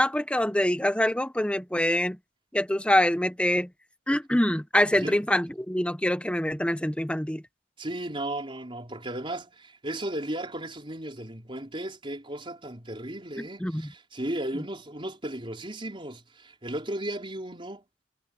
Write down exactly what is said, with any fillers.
Ah, porque donde digas algo, pues me pueden, ya tú sabes, meter al centro Sí, infantil y no quiero que me metan al centro infantil. sí, no, no, no, porque además eso de liar con esos niños delincuentes, qué cosa tan terrible, ¿eh? Sí, hay unos, unos peligrosísimos. El otro día vi uno